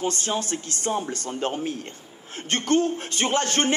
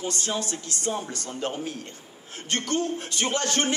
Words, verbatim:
conscience qui semble s'endormir. Du coup, sur la jeunesse,